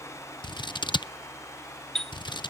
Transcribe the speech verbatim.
(no speech)